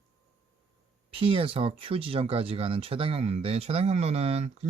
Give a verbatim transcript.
P에서 Q 지점까지 가는 최단경로인데, 최단경로는